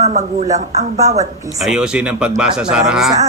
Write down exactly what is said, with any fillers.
magulang ang bawat piso. Ayusin ang pagbasa, Sarah, ha?